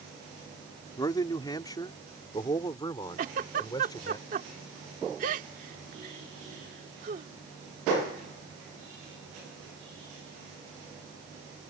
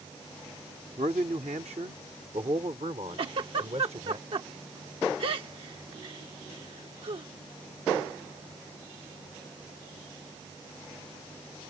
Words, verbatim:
Northern New Hampshire, the whole of Vermont, and western Mass.